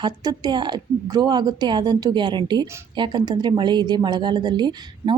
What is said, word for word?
ಹತ್ತುತ್ತೆ grow ಆಗುತ್ತೆ ಅದಂತೂ guarantee. ಯಾಕಂತಂದರೆ ಮಳೆ ಇದೆ, ಮಳೆಗಾಲದಲ್ಲಿ ನಾವು